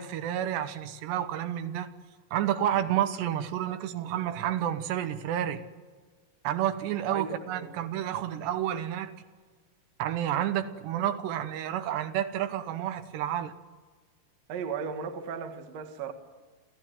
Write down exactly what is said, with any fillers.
فيراري عشان السباق وكلام من ده. عندك واحد مصري مشهور هناك اسمه محمد حمدي ومتسابق لفيراري، يعني هو تقيل قوي كمان، كان بياخد الاول هناك. يعني عندك موناكو يعني رق... عندها التراك رقم واحد في العالم. ايوه ايوه موناكو فعلا في سباق الصراحه.